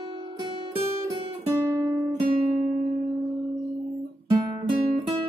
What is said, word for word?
(no speech)